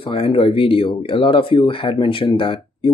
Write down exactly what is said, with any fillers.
For Android video, a lot of you had mentioned that you